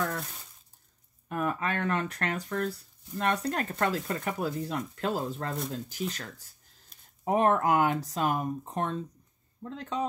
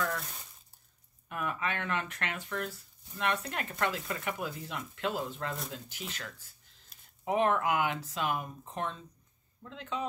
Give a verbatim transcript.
uh, iron-on transfers. Now, I was thinking I could probably put a couple of these on pillows rather than t-shirts. Or on some corn, what are they called?